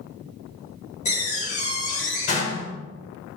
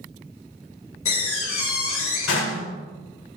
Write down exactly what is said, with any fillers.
(no speech)